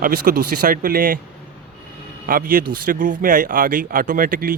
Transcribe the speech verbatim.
अब इसको दूसरी साइड पे ले आएँ। अब ये दूसरे ग्रूव में आ, आ गई ऑटोमेटिकली।